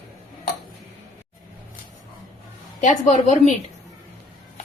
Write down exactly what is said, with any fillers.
त्याचबरोबर मीठ.